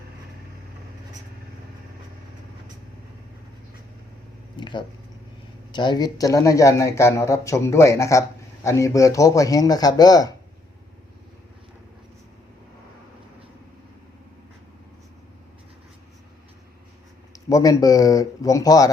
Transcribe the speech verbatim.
นี่ครับใช้วิจารณญาณในการรับชมด้วยนะครับอันนี้เบอร์โทรพ่อเฮงนะครับเด้อบ่แม่นเบอร์หลวงพ่อ